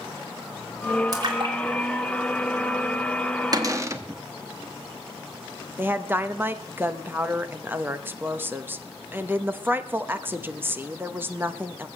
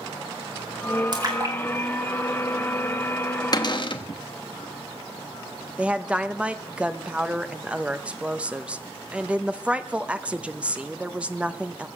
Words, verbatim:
They had dynamite, gunpowder, and other explosives, and in the frightful exigency, there was nothing else.